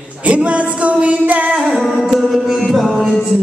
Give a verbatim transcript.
And what's going down, gonna be born into